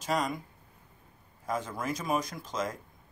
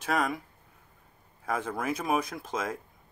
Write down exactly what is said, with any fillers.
ten has a range of motion plate,